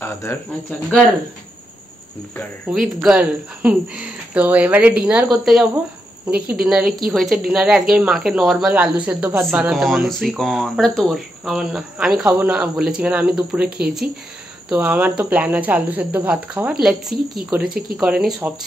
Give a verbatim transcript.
আদার আচ্ছা girl girl with girl. তো এবারে ডিনার করতে যাব, দেখি ডিনারে কি হয়েছে। ডিনারে আজকে আমি মাকে নর্মাল আলু সেদ্ধ ভাত বানাতে বলেছি, ওটা তোর আমার না, আমি খাবো না বলেছি, মানে আমি দুপুরে খেয়েছি। তো আমার তো প্ল্যান আছে আলু সেদ্ধ ভাত খাওয়ার, লেটস সি কি করেছে কি করেনি সব